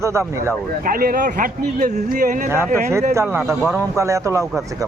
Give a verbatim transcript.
দাম নি লাউ কালে ষাট নিলে শীতকাল না তা গরম কালে এত লাউ খাচ্ছে।